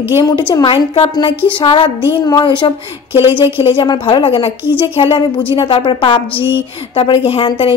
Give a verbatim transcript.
Game उठेছে Minecraft নাকি, সারা দিন মই এসব খেলেই যাই খেলেই যাই, আমার ভালো লাগে না, কি যে খেলে আমি বুঝি না। তারপরে পাবজি, তারপরে কি হ্যান ত্যান